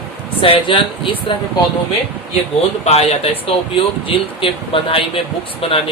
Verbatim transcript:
सहजन, इस तरह के पौधों में ये गोंद पाया जाता है। इसका उपयोग जिल्द के बंधाई में बुक्स बनाने